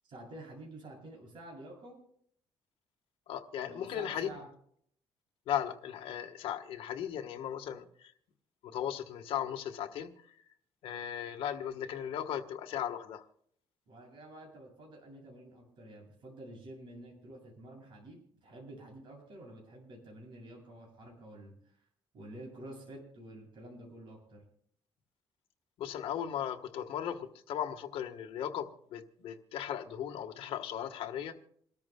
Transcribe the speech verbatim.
ساعتين حديد وساعتين وساعة لياقة. اه يعني ولا ممكن ساعة الحديد، وساعة؟ لا لا الح- آه، ساعة الحديد يعني اما مثلا متوسط من ساعة ونص لساعتين. آه لا اللي بس لكن اللياقة بتبقى ساعة لوحدها. وعلى كده بقى انت بتفضل انهي تمارين اكتر؟ يعني بتفضل الجيم انك تروح تتمرن حديد، بتحب الحديد اكتر، ولا بتحب التمارين اللياقة والحركة وال... واللي هي الكروس فيت والكلام ده كله اكتر؟ بص انا اول ما كنت بتمرن كنت طبعا مفكر ان اللياقة بت- بتحرق دهون او بتحرق سعرات حرارية.